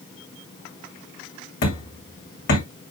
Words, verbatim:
(no speech)